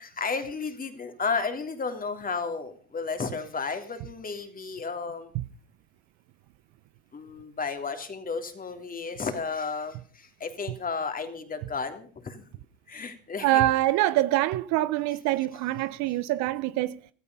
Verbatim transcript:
I really didn't. Uh, I really don't know how will I survive, but maybe um mm, by watching those movies, uh, I think uh, I need a gun. Like, Uh, no, the gun problem is that you can't actually use a gun because